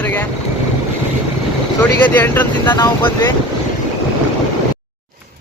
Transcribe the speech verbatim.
ಸೋಡಿಗದ್ದೆ entrance ಇಂದ ನಾವು ಬಂದ್ವಿ.